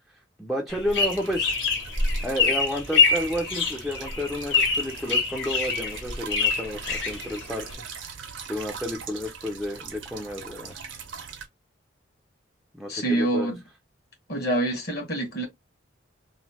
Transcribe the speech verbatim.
Báchale un ojo, pues. Eh, aguanta algo así, inclusive aguanta ver una de esas películas cuando vayamos a hacer una asado aquí entre el parque. Hacer una película después de, de comer, ¿verdad? No sé qué Sí, le o, parece. o ya viste la película.